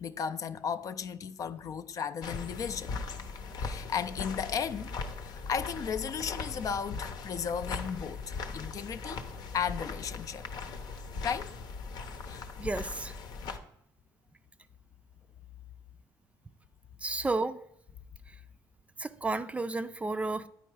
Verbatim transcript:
becomes an opportunity for growth rather than division. And in the end, I think resolution is about preserving both integrity and relationship, right? Yes. So it's a conclusion for uh,